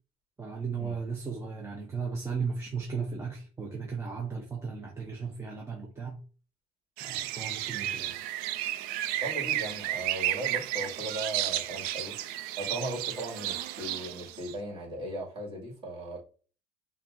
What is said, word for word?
فقال لي ان هو لسه صغير يعني كده، بس قال لي مفيش مشكله في الاكل، هو كده كده عدى الفتره اللي محتاج يشرب فيها لبن وبتاع، فهو ممكن ياكل يعني. طب لذيذ يعني. آه والله بص، هو كل ده كلام حلو. آه، طالما الأخت طبعا مش بي- مش بيبين عدائية أو حاجة زي دي، ف